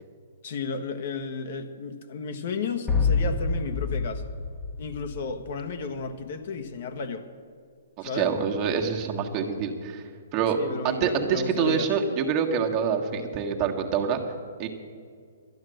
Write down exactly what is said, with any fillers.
Sí, lo- lo- el- el- mis sueños sería hacerme mi propia casa. Incluso ponerme yo como arquitecto y diseñarla yo. Hostia, ¿Sabes? pues eso, eso es más que difícil. Pero Sí, pero me, antes, me- me antes que todo gustaría. eso, yo creo que me acabo de dar, fi- de dar cuenta ahora.